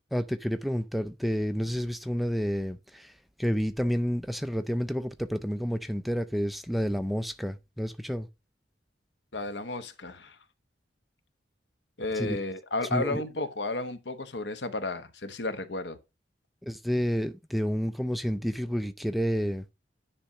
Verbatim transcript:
Ah, te quería preguntar de, no sé si has visto una de que vi también hace relativamente poco, pero también como ochentera, que es la de La Mosca. ¿La has escuchado? La de la mosca. Sí, Eh, hab- es Hablan un muy, poco, hablan un poco sobre esa para ver si la recuerdo. es de, de un como científico que quiere,